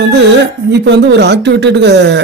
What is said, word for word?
வந்து இப்போ வந்து ஒரு ஆக்டிவேட்டட்